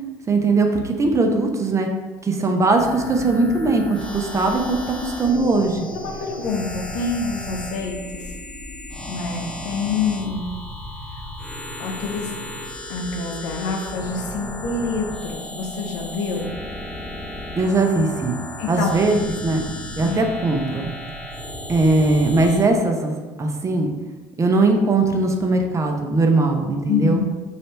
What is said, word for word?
Você entendeu? Porque tem produtos, né, que são básicos que eu sei muito bem quanto custava e quanto está custando hoje. Uma pergunta, tem os aceites, né? Tem aqueles, aquelas garrafas de cinco litros, você já viu? Eu já vi, sim. Então, às vezes, né, eu até compro, é, mas essas, assim, eu não encontro no supermercado normal, entendeu?